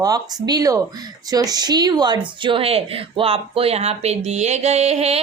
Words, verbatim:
Box below. So she words जो है वो आपको यहाँ पे दिए गए हैं।